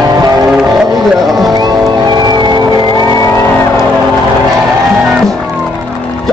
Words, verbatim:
Oh yeah.